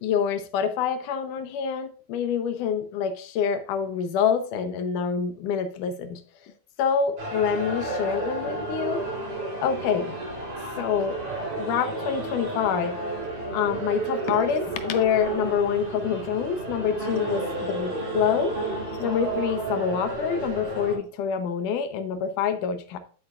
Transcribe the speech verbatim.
your Spotify account on hand. Maybe we can like share our results and, and our minutes listened. So let me share them with you. Okay, so Rap twenty twenty-five. Um, my top artists were number one Coco Jones, number two was The Flow, number three Summer Walker, number four Victoria Monet, and number five Doja Cat.